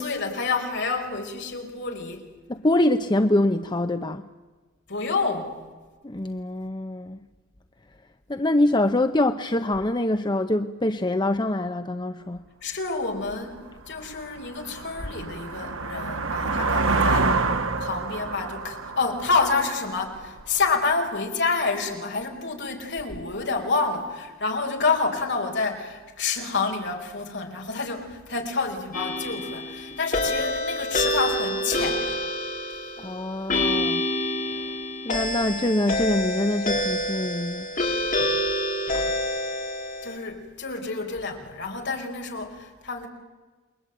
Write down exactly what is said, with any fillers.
对的，他要还要回去修玻璃。那玻璃的钱不用你掏，对吧？不用。嗯，那那你小时候掉池塘的那个时候就被谁捞上来了？刚刚说是我们就是一个村里的一个人，旁边吧就哦，他好像是什么下班回家还是什么，还是部队退伍，我有点忘了。然后就刚好看到我在池塘里面扑腾，然后他就他就跳进去把我救出来。但是其实那个池塘很浅。哦，那那这个这个你真的是挺幸运的。就是就是只有这两个，然后但是那时候他们。